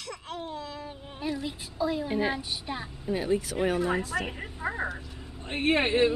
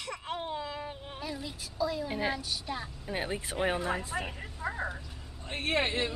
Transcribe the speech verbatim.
And it leaks oil and nonstop. It, and it leaks oil nonstop. Wait, who's first? Uh, yeah, it